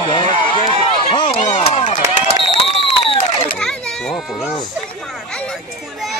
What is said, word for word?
Oh!